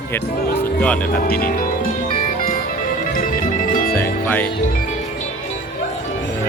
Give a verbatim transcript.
เห็ดสุดยอดเลยครับที่นี่แสงไฟ